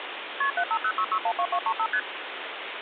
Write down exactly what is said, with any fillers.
(no speech)